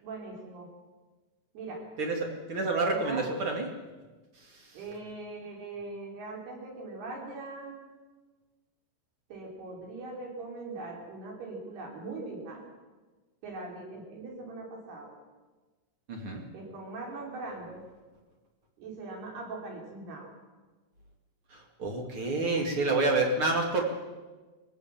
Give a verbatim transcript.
Buenísimo. Mira, ¿Tienes, ¿tienes alguna recomendación para mí? eh, antes de que me vaya, te podría recomendar una película muy vieja que la vi el fin de semana pasado, Ujú. que es con Marlon Brando y se llama Apocalipsis Now. Ok, sí, la voy a ver. Nada más por,